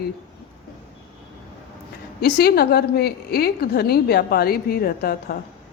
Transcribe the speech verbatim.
इसी नगर में एक धनी व्यापारी भी रहता था।